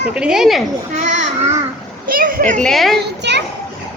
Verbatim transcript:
નીકળી જાય ને એટલે